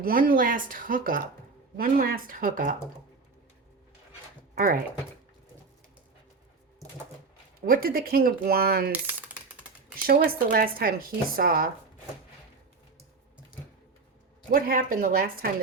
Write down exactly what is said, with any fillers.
One last hookup. One last hookup. All right. What did the King of Wands show us the last time he saw? What happened the last time